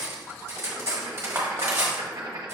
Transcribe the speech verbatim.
(no speech)